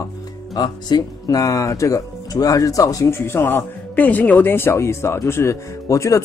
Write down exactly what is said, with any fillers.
啊，行，那这个主要还是造型取胜了啊。变形有点小意思啊，就是我觉得